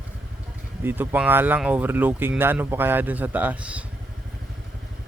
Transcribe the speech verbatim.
Dito pa nga lang overlooking na, ano pa kaya dun sa taas?